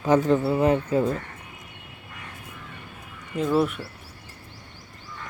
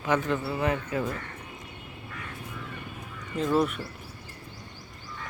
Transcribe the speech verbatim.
பதற்றத்தில் தான் இருக்குது. ரோஸு